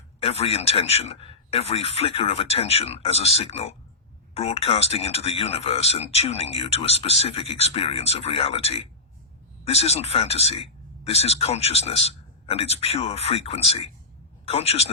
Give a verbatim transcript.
every intention, every flicker of attention as a signal, broadcasting into the universe and tuning you to a specific experience of reality. This isn't fantasy, this is consciousness, and it's pure frequency. Consciousness